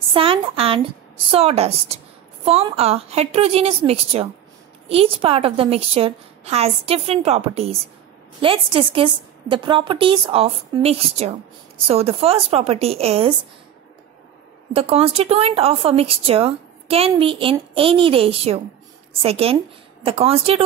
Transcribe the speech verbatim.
sand and sawdust form a heterogeneous mixture. Each part of the mixture has different properties. Let's discuss the properties of mixture. So the first property is the constituent of a mixture can be in any ratio. Second, the constituent